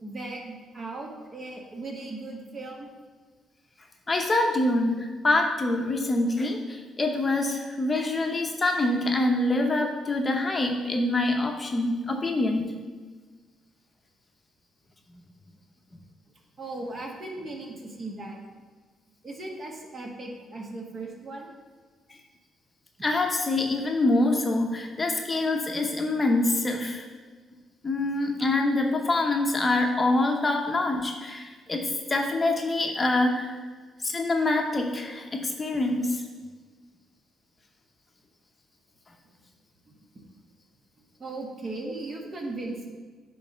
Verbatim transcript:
went out eh, with a good film? I saw Dune Part two recently. It was visually stunning and lived up to the hype in my option, opinion. Oh, I've been meaning to see that. Is it as epic as the first one? I'd say even more so. The scales is immense. Mm, and the performance are all top notch. It's definitely a cinematic experience. Okay, you've convinced